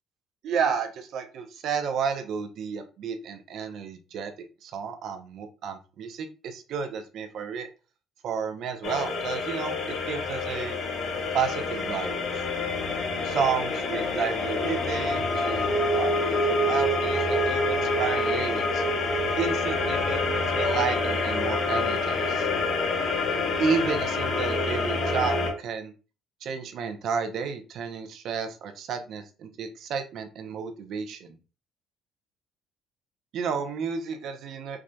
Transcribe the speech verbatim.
Yeah, just like you said a while ago, the upbeat and energetic song, um, mu- um, music is good. That's me for it, for me as well, because you know it gives us a positive vibes. Songs with lively rhythms and uh, melodies that leave inspiring lyrics instantly make me feel lighter and more energized. Even a single favorite track can change my entire day, turning stress or sadness into excitement and motivation. You know, music as a uni-